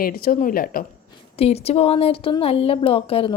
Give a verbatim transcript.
മേടിച്ചൊന്നുമില്ല കേട്ടോ. തിരിച്ചു പോകാൻ നേരത്തൊന്നും നല്ല ബ്ലോക്കായിരുന്നു.